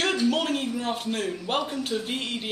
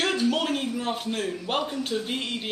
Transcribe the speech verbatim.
Good morning, evening, or afternoon. Welcome to V E D